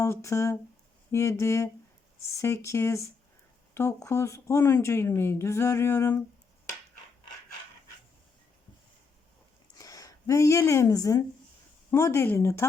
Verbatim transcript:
altı, yedi, sekiz, dokuz, onuncu ilmeği düz örüyorum. Ve yeleğimizin modelini